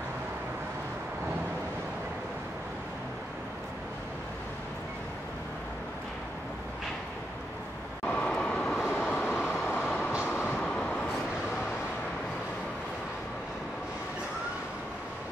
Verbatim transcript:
(no speech)